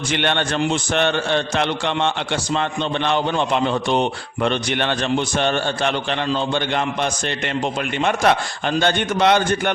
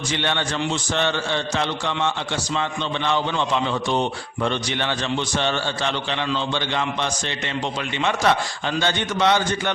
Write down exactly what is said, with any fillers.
જિલ્લાના જંબુસર તાલુકામાં અકસ્માતનો બનાવ બનવા પામ્યો હતો। ભરૂચ જિલ્લાના જંબુસર તાલુકાના નોબર ગામ પાસે ટેમ્પો પલટી મારતા અંદાજિત બાર જેટલા